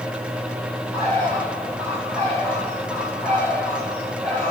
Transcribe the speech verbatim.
(no speech)